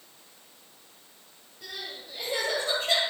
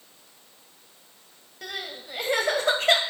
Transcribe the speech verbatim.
(no speech)